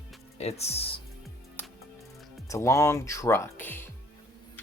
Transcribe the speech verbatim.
it's it's a long truck.